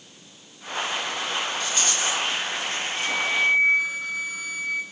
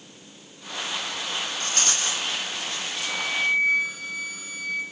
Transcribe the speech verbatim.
(no speech)